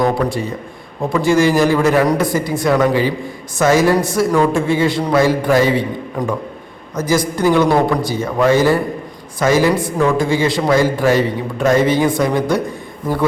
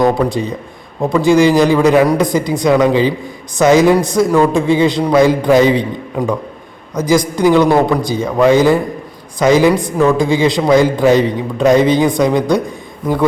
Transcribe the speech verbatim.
Open ചെയ്യുക. Open ചെയ്ത് കഴിഞ്ഞാൽ ഇവിടെ രണ്ട് സെറ്റിങ്സ് കാണാൻ കഴിയും. സൈലൻസ് നോട്ടിഫിക്കേഷൻ വൈൽ ഡ്രൈവിങ് ഉണ്ടോ, അത് ജസ്റ്റ് നിങ്ങളൊന്ന് ഓപ്പൺ ചെയ്യുക. While silence notification while driving, driving സമയത്ത് നിങ്ങൾക്ക്